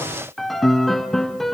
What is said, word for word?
(no speech)